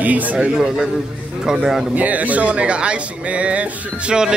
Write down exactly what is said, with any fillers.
Easy. Hey, look, let me come down to yeah, show a nigga icy, man. Show a nigga.